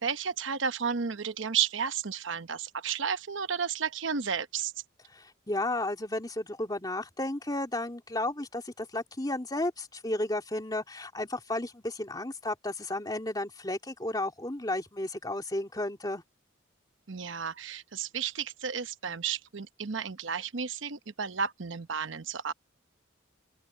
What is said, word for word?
Welcher Teil davon würde dir am schwersten fallen, das Abschleifen oder das Lackieren selbst? Ja, also wenn ich so drüber nachdenke, dann glaube ich, dass ich das Lackieren selbst schwieriger finde, einfach weil ich ein bisschen Angst habe, dass es am Ende dann fleckig oder auch ungleichmäßig aussehen könnte. Ja, das Wichtigste ist beim Sprühen immer in gleichmäßigen, überlappenden Bahnen zu arbeiten.